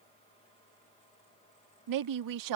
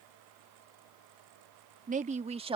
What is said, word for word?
Maybe we shall